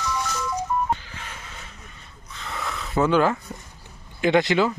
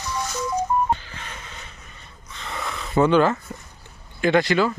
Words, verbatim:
বন্ধুরা, এটা ছিল